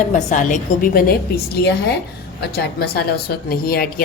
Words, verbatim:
मसाले को भी मैंने पीस लिया है और चाट मसाला उस वक्त नहीं ऐड किया